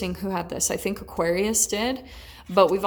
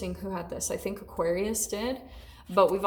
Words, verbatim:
who had this. I think Aquarius did, but we've